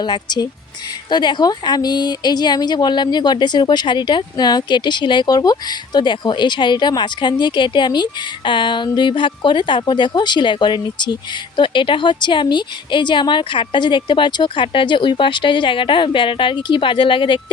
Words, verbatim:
লাগছে। তো দেখো আমি এই যে আমি যে বললাম যে গডরেজের উপর শাড়িটা কেটে সেলাই করব, তো দেখো এই শাড়িটা মাঝখান দিয়ে কেটে আমি দুই ভাগ করে তারপর দেখো সেলাই করে নিচ্ছি। তো এটা হচ্ছে আমি এই যে আমার খাটটা যে দেখতে পাচ্ছ, খাটটার যে ওই পাশটায় যে জায়গাটা বেড়াটা আর কি কী বাজে লাগে দেখতে।